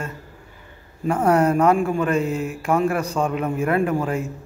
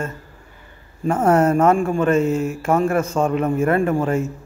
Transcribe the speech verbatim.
நான்கு முறை காங்கிரஸ் சார்பிலும் இரண்டு முறை